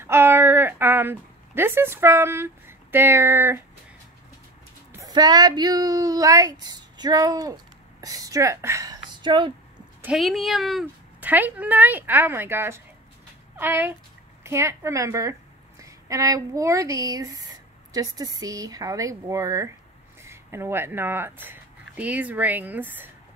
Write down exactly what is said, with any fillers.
are, um, this is from their Fabulite Stro, Stro, Strotanium Titanite. Oh my gosh. I can't remember. And I wore these just to see how they wore and whatnot. These rings